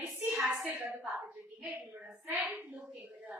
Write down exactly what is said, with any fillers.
Next hashtag வந்து பார்த்துட்டு இருக்கீங்க. உங்களோட ஃப்ரெண்ட் லுக் எங்க